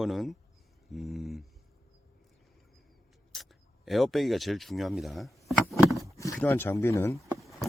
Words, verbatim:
이거는 음, 에어백이가 제일 중요합니다. 필요한 장비는